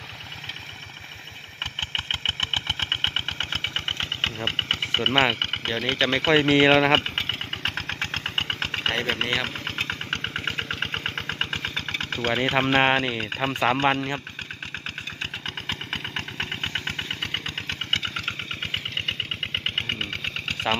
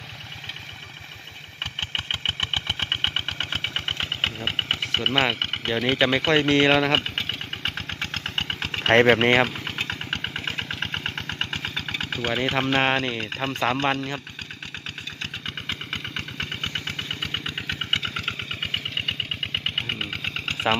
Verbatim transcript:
นะครับส่วนมากเดี๋ยวนี้จะไม่ค่อยมีแล้วนะครับไถแบบนี้ครับตัวนี้ทำนานี่ทำสามวันครับสาม